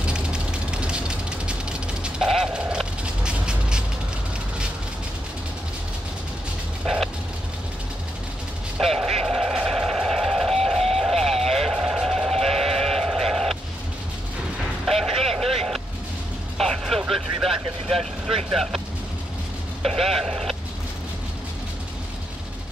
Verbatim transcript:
So good to be back at these engines. Three steps. Back.